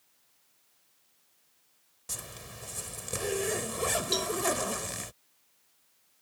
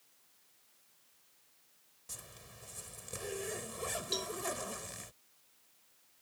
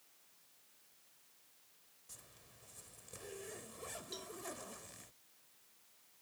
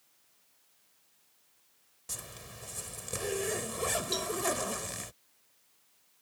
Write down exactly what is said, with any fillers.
(no speech)